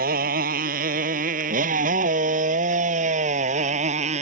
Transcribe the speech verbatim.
(no speech)